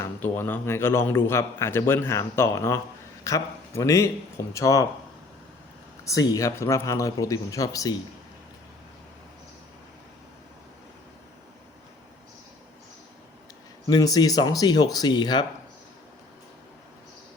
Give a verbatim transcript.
สามตัวเนาะงั้นก็ลองดูครับอาจจะเบิ้ลหามต่อเนาะครับวันนี้ผมชอบสี่ครับสำหรับฮานอยปกติผมชอบสี่หนึ่ง สี่ สอง สี่ หก สี่ครับ